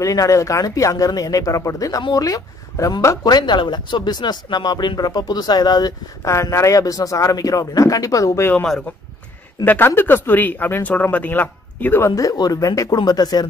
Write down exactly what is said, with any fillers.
வெளிநாடுகளுக்கு அனுப்பி அங்கிருந்து எண்ணெய் பெறப்படுது. நம்ம ஊர்லயும் ரொம்ப குறைந்த அளவில். ஸோ பிஸ்னஸ் நம்ம அப்படின்றப்ப புதுசாக ஏதாவது நிறைய பிஸ்னஸ் ஆரம்பிக்கிறோம் அப்படின்னா கண்டிப்பாக அது உபயோகமாக இருக்கும். இந்த கந்து கஸ்தூரி அப்படின்னு சொல்கிறோம் பார்த்தீங்களா, இது வந்து ஒரு வெண்டை குடும்பத்தை சேர்ந்த